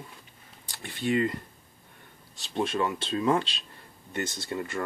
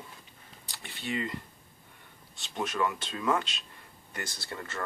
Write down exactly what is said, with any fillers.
if you splush it on too much, this is going to dry